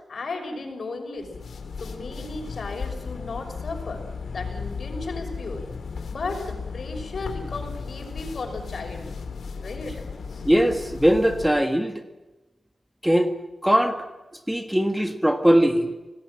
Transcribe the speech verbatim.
I didn't know English, so many child should not suffer. That intention is pure, but the pressure become heavy for the child, right? Yes, when the child can can't speak English properly,